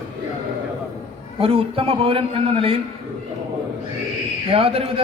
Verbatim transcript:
ഒരു ഉത്തമ പൗരൻ എന്ന നിലയിൽ യാതൊരുവിധ